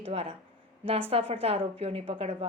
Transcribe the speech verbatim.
દ્વારા નાસ્તા ફરતા આરોપીઓને પકડવા